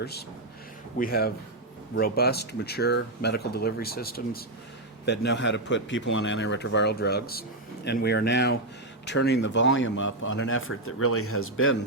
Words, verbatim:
We have robust, mature medical delivery systems that know how to put people on antiretroviral drugs, and we are now turning the volume up on an effort that really has been